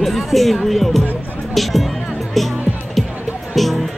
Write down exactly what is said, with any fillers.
This is Rio.